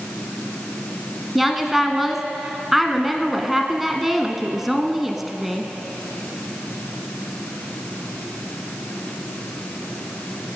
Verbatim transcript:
Young as I was, I remember what happened that day like it was only yesterday.